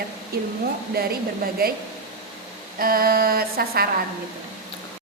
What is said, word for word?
ilmu dari berbagai uh, sasaran gitu.